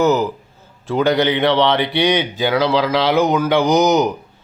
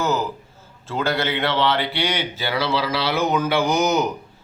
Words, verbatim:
చూడగలిగిన వారికి జనన మరణాలు ఉండవు.